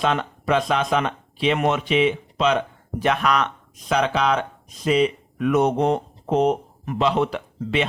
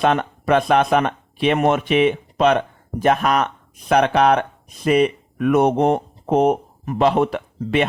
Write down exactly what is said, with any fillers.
सन प्रशासन के मोर्चे पर, जहां सरकार से लोगों को बहुत बेहद